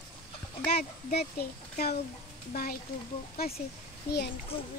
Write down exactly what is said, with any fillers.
Dat, dati, tawag bahay kubo kasi niyan kubo